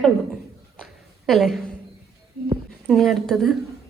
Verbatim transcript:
ഉള്ളൂ അല്ലേ. ഇനി അടുത്തത്